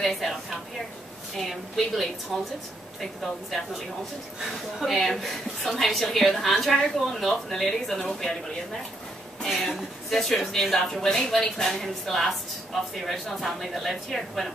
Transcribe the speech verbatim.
They set up camp here. Um, we believe it's haunted. I think the building's definitely haunted. Um, sometimes you'll hear the hand dryer going off and the ladies, and there won't be anybody in there. Um, this room is named after Winnie. Winnie Clenaghan was the last of the original family that lived here when it